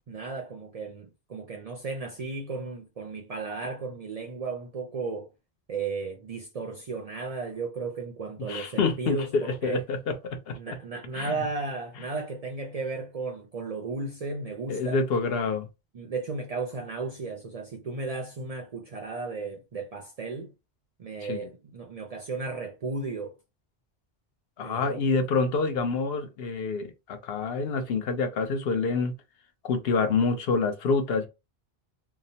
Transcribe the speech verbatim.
Nada, como que, como que no sé, nací con, con mi paladar, con mi lengua un poco eh, distorsionada, yo creo que en cuanto a los sentidos, porque na- na- nada, nada que tenga que ver con, con lo dulce me Es de gusta. tu agrado. De hecho, me causa náuseas. O sea, si tú me das una cucharada de, de pastel, Sí. me, no- me ocasiona repudio. Ah, y de pronto, digamos, eh, acá en las fincas de acá se suelen cultivar mucho las frutas.